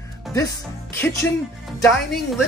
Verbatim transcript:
This kitchen dining